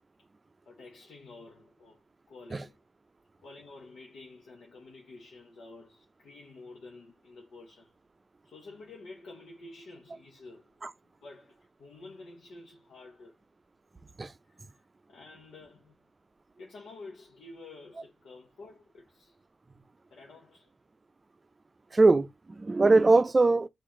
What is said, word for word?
or texting or, or calling, calling our meetings and the communications, our screen more than in the person. Social media made communications easier, but human connections harder. And uh, yet somehow it's give us a comfort. It's paradox. True, but it also